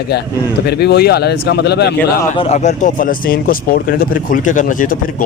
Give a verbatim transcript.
तो फिर भी वही हाल है। इसका मतलब है अगर अगर तो फलस्तीन को सपोर्ट करें तो फिर खुल के करना चाहिए, तो फिर